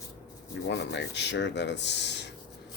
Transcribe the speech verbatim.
you want to make sure that it's